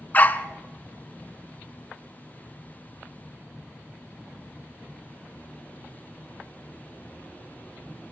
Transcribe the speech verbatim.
(no speech)